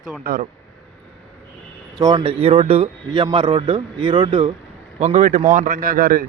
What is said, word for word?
ఉంటారు. చూడండి ఈ రోడ్డు, విఎంఆర్ రోడ్డు. ఈ రోడ్డు వంగవీటి మోహన్ రంగా గారి